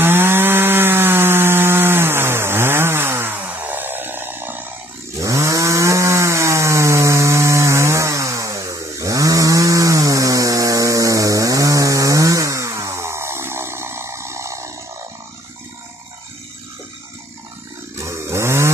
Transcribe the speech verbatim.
(no speech)